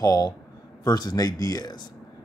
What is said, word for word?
Hall versus Nate Diaz.